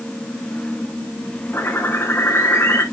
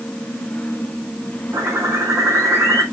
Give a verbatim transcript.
(no speech)